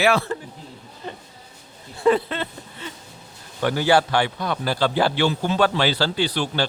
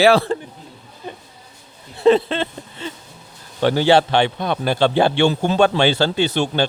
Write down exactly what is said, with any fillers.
แล้วขออนุญาตถ่ายภาพนะครับญาติโยมคุ้มวัดใหม่สันติสุขนะ